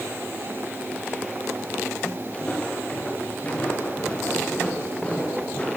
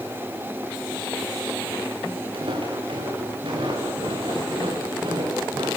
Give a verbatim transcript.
(no speech)